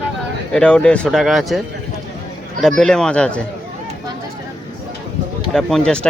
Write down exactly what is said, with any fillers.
এটাও দেড়শো টাকা আছে। এটা বেলে মাছ আছে, এটা পঞ্চাশ টাকা।